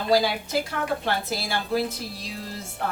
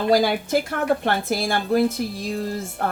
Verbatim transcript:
When I take out the plantain, I'm going to use uh,